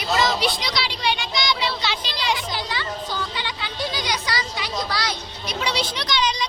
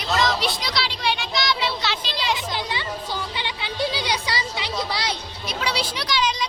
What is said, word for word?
ఇప్పుడు విష్ణు కాడికి పోయినాక మేము కంటిన్యూ చేస్తాం. సో అక్కడ కంటిన్యూ చేస్తాం. Thank you bye. ఇప్పుడు విష్ణు కాడ